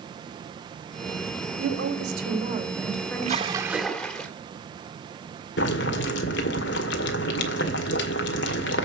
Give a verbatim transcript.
You owe this to love and friendship.